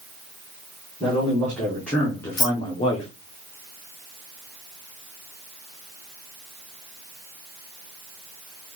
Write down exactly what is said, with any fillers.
Not only must I return to find my wife,